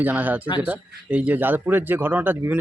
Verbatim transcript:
জানা যাচ্ছে যেটা এই যে যাদবপুরের যে ঘটনাটা বিভিন্ন